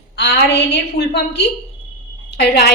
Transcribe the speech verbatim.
আর N এর full form কি?